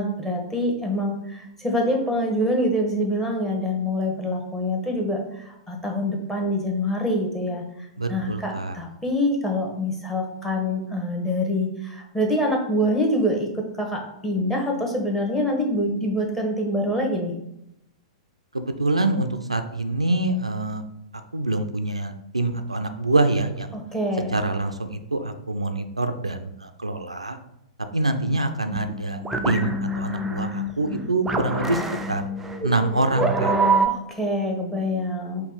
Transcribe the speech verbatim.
Berarti emang sifatnya pengajuan gitu ya bisa dibilang ya dan mulai berlakunya itu juga, eee, tahun depan di Januari gitu ya. Nah Betul, Kak, Kak. tapi kalau misalkan, eee, dari berarti anak buahnya juga ikut Kakak pindah atau sebenarnya nanti bu dibuatkan tim baru lagi nih? Kebetulan untuk saat ini, eee, aku belum punya tim atau anak buah ya yang Oke. secara langsung itu aku monitor dan, eee, kelola, tapi nantinya akan ada tim atau anak buah aku itu kurang lebih sekitar enam orang, Kak. Oke, kebayang.